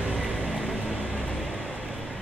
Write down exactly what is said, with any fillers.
(no speech)